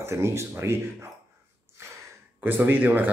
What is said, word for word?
Fatemi, Maria, no. Questo video è una